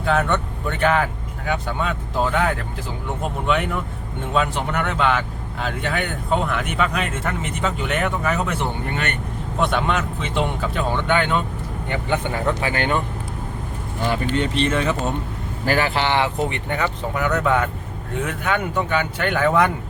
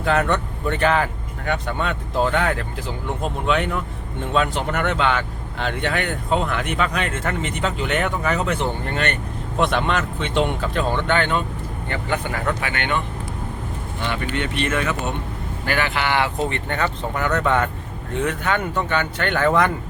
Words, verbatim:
การรถบริการนะครับสามารถติดต่อได้เดี๋ยวผมจะส่งลงข้อมูลไว้เนาะหนึ่งวัน สองพันห้าร้อย บาทอ่าหรือจะให้เขาหาที่พักให้หรือท่านมีที่พักอยู่แล้วต้องการเขาไปส่งยังไงก็สามารถคุยตรงกับเจ้าของรถได้เนาะครับลักษณะรถภายในเนาะอ่าเป็น วี ไอ พี เลยครับผมในราคาโควิดนะครับ สองพันห้าร้อย บาทหรือท่านต้องการใช้หลายวัน